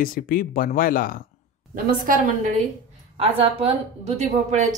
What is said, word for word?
Recipe बनवायला। नमस्कार मंडळी, आज आपण दुधी भोपळ्याची